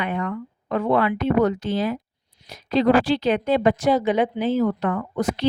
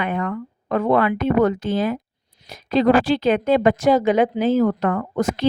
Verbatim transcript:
आया और वो आंटी बोलती हैं कि गुरुजी कहते हैं बच्चा गलत नहीं होता, उसकी